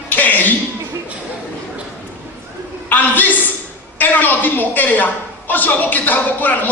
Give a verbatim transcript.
K. And this area of the area also walk it out